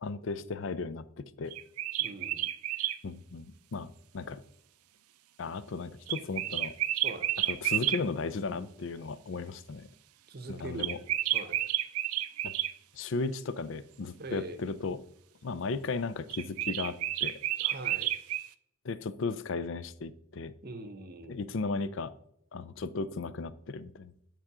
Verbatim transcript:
安定して入るようになってきて、うんうんうん、まあなんか あ, あとなんか一つ思ったのは、あと続けるの大事だなっていうのは思いましたね。続けるでも、はい、週いちとかでずっとやってると、えーまあ、毎回なんか気づきがあって、はい、でちょっとずつ改善していって、うん、いつの間にかあのちょっとずつ上手くなってるみたいな。